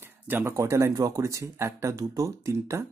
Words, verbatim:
যে আমরা কয়টা লাইন ড্র করেছি, একটা, দুটো, তিনটা,